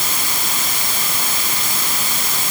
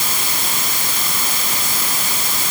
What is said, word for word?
(no speech)